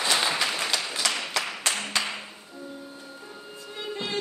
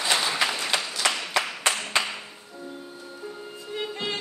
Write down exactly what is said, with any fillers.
(no speech)